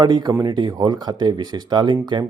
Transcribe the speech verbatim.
community hall ખાતે વિશેષ તાલીમ કેમ્પ